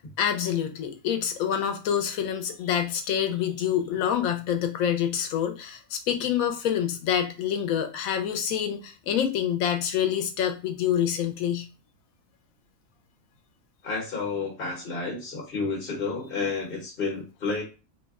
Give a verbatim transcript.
Absolutely. It's one of those films that stayed with you long after the credits roll. Speaking of films that linger, have you seen anything that's really stuck with you recently? I saw Past Lives a few weeks ago, and it's been playing.